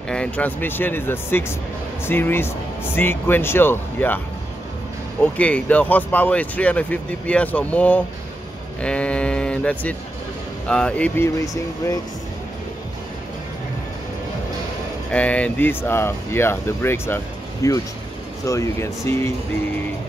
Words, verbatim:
and transmission is a six series sequential. Yeah. Okay, the horsepower is three hundred fifty P S or more, and that's it. Uh, A B racing brakes, and these are, yeah, the brakes are huge, so you can see the